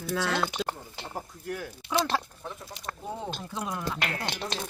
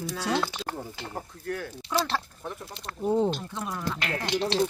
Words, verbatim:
하나, 둘. 아까 그게 그럼 다. 오, 그 정도로는 안 되는데.